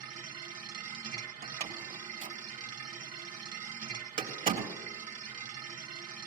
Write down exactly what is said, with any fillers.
(no speech)